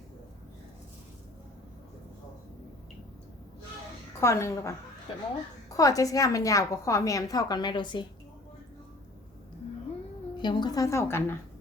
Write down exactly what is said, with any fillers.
ข้อหนึ่งหรือเปล่าข้อเจสสิก้ามันยาวกว่าข้อแม่มันเท่ากันไหมดูสิเดี๋ยวมันก็เท่าเท่ากันนะ